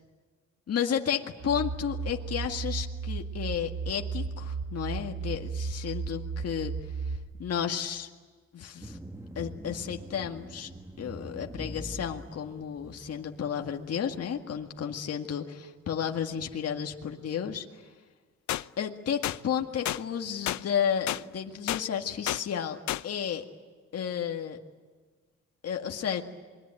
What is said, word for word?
Mas até que ponto é que achas que é ético, não é? De, sendo que nós aceitamos a pregação como sendo a palavra de Deus, não é? Como, como sendo palavras inspiradas por Deus. Até que ponto é que o uso da, da inteligência artificial é, uh, uh, ou seja,